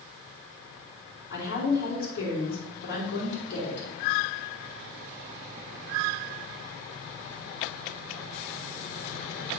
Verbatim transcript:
I haven't had experience, but I'm going to get it.